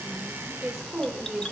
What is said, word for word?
It's totally